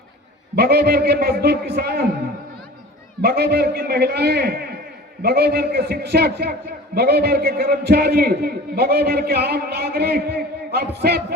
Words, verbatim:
बगोदर के मजदूर किसान, बगोदर की महिलाएं, बगोदर के शिक्षक, बगोदर के कर्मचारी, बगोदर के आम नागरिक, अब सब